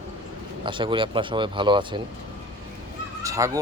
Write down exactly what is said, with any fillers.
আশা করি আপনারা সবাই ভালো আছেন। ছাগল